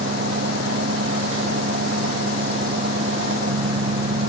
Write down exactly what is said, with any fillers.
(no speech)